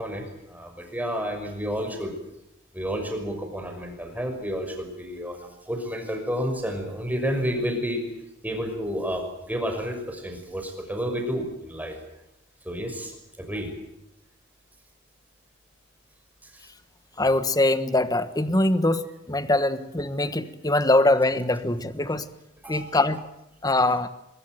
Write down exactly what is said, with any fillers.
on it. Uh, but yeah, I mean, we all should. We all should work upon our mental health. We all should be on a good mental terms, and only then we will be able to uh, give our hundred percent towards whatever we do in life. So yes, agree. I would say that uh, ignoring those mental health will make it even louder when in the future because we can't uh,